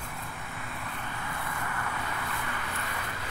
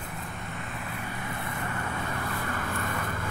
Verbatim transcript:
(no speech)